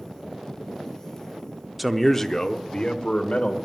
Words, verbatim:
Some years ago, the Emperor Menold